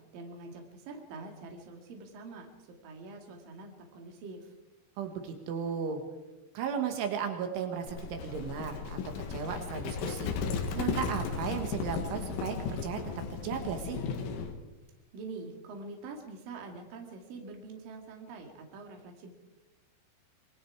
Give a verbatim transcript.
dan mengajak peserta cari solusi bersama supaya suasana tetap kondusif. Oh begitu. Kalau masih ada anggota yang merasa tidak didengar atau kecewa setelah diskusi, langkah apa yang bisa dilakukan supaya kepercayaan tetap terjaga sih? Gini, komunitas bisa adakan sesi berbincang santai atau refleksi